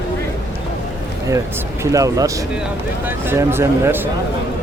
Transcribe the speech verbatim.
Evet, pilavlar, zemzemler,